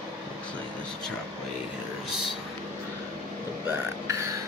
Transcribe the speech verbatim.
Looks like there's a trapway. Here's the back.